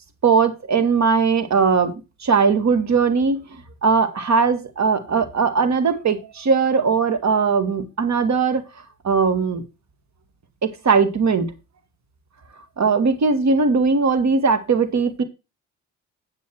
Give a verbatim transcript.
spots in my uh, childhood journey uh, has uh, a, a, another picture or um, another um, excitement, uh, because you know doing all these activity